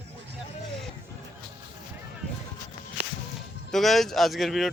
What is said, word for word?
তো গাইজ আজকের ভিডিও